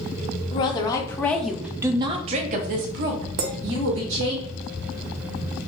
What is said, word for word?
Brother, I pray you, do not drink of this brook. You will be changed.